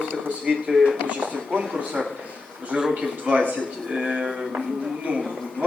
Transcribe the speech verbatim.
освіти участі в конкурсах вже років двадцять. Ну,